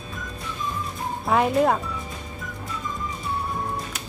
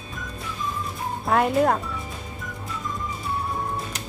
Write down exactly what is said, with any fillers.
ไปเลือก